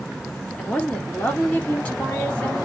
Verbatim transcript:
And wasn't it lovely of you to buy us that?